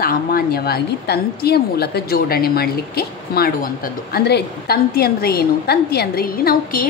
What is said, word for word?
ಸಾಮಾನ್ಯವಾಗಿ ತಂತಿಯ ಮೂಲಕ ಜೋಡಣೆ ಮಾಡಲಿಕ್ಕೆ ಮಾಡುವಂಥದ್ದು. ಅಂದರೆ ತಂತಿ ಅಂದರೆ ಏನು? ತಂತಿ ಅಂದರೆ ಇಲ್ಲಿ ನಾವು ಕೇವಲ